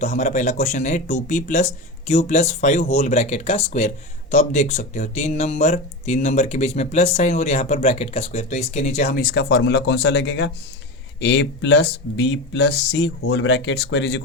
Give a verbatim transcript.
तो हमारा पहला क्वेश्चन है to P plus Q plus five whole bracket का स्क्वायर। तो आप देख सकते हो तीन नंबर तीन नंबर के बीच में प्लस साइन और यहाँ पर ब्रैकेट का स्क्वायर। तो इसके नीचे हम इसका फॉर्मूला कौन सा लगेगा, ए plus B plus C whole bracket square is